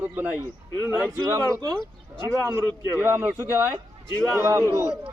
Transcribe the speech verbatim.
બનાવીએ જીવામૃત જીવામૃત કહેવાય જીવામૃત શું કહેવાય જીવામૃત